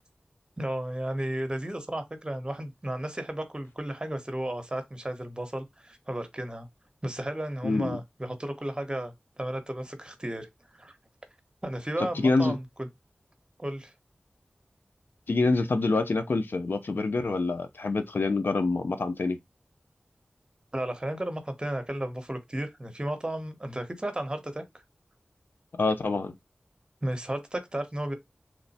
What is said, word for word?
اه يعني لذيذة صراحة. فكرة الواحد مع الناس يحب اكل كل حاجة، بس اللي هو اه ساعات مش عايز البصل فبركنها. بس حلو ان امم. هما بيحطوا له كل حاجة تعملها تمسك اختياري. انا في طب بقى تيجي ننزل، مطعم كنت. قول. تيجي ننزل طب دلوقتي ناكل في بافلو برجر، ولا تحب تخلينا نجرب م- مطعم تاني؟ لا لا، خلينا نجرب مطعم تاني. انا اكلم بافلو كتير. انا في مطعم، انت اكيد سمعت عن هارت اتاك. اه طبعا. مش هارت اتاك، تعرف ان هو